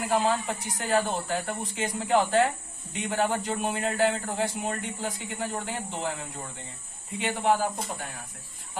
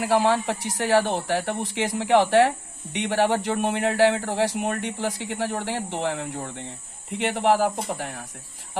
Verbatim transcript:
का मान पच्चीस से ज्यादा होता है तब उस केस में क्या होता है, डी बराबर जो नॉमिनल डायमीटर होगा स्मॉल डी प्लस के कितना जोड़ देंगे, दो एम एम जोड़ देंगे। ठीक है, तो बात आपको पता है यहाँ से।